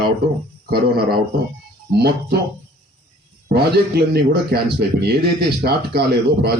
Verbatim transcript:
రావటం, కరోనా రావటం, మొత్తం ప్రాజెక్టులన్నీ కూడా క్యాన్సిల్ అయిపోయినాయి. ఏదైతే స్టార్ట్ కాలేదో ప్రాజెక్ట్